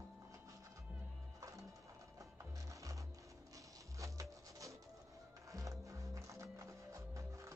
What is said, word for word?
(no speech)